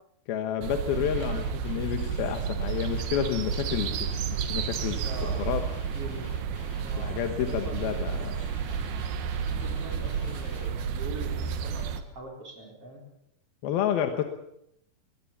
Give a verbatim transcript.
كباتل رويال انا شايف ان ايبكس احسن حاجه. هي مشكله المشاكل مشاكل السيرفرات والحاجات دي بتاعت اللعبه وحش يعني، فاهم؟ والله ما جربت